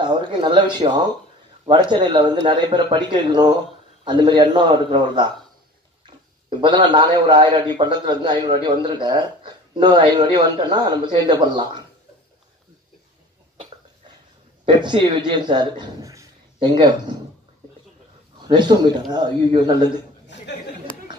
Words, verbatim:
அவருக்கு நல்ல விஷயம். வடச்சென்னையில் வந்து நிறைய பேரை படிக்க வைக்கணும் அந்த மாதிரி எண்ணம் இருக்கிறவர் தான். இப்போதான் நானே ஒரு ஆயிரம் அடி பண்டத்துல இருந்து ஐநூறு அடி வந்திருக்கேன். இன்னும் ஐநூறு அடி வந்துட்டேன்னா நம்ம சேர்ந்தே பண்ணலாம். பெப்சி விஜயன் சார் எங்க ரெஸ்ட் ரூம் போயிட்டாரா? ஐயோ நல்லது.